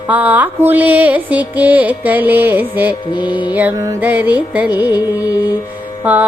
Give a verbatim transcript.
ఆకులేసి కేకలేసే ఈ అందరి తల్లి.